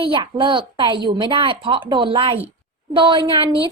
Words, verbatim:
อยากเลิกแต่อยู่ไม่ได้เพราะโดนไล่โดยงานนี้